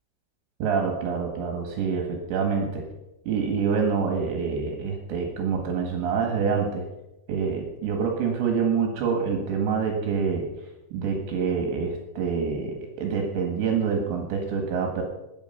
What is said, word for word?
Claro, claro, claro, sí, efectivamente. Y, y bueno, eh, eh, este, como te mencionaba desde antes, eh, yo creo que influye mucho el tema de que, de que este, dependiendo del contexto de cada persona,